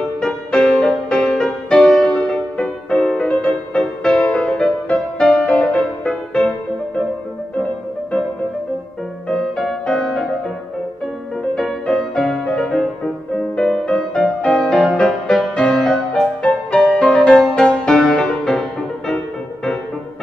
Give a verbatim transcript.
(no speech)